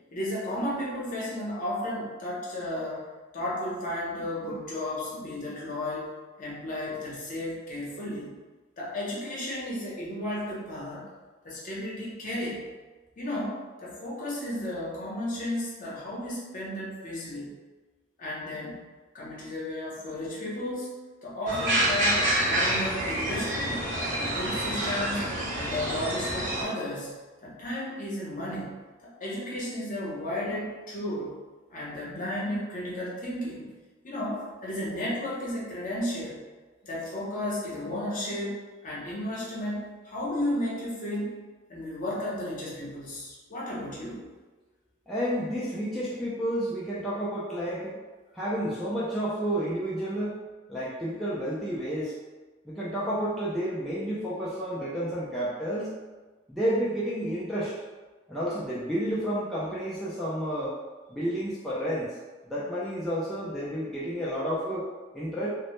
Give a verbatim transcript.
It is a common people facing and often that uh, thought will find uh, good jobs, be that loyal, employed that save carefully. The education is the involved path, the stability caring. You know, the focus is the common sense, the how we spend it wisely. And then coming to the way of uh, rich peoples, the often plan longer investment, the build systems, and the logistics of others. The time is money. The education is a widened tool and the blind critical thinking. You know, there is a network is a credential that focus is ownership and investment. How do you make you feel when we work at the richest peoples? What about you? And these richest peoples, we can talk about like having so much of uh, individual, like typical wealthy ways. We can talk about uh, they mainly focus on returns and capitals. They've been getting interest, and also they build from companies uh, some uh, buildings for rents. That money is also they've been getting a lot of uh, interest.